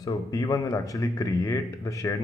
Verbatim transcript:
So P one will actually create the shared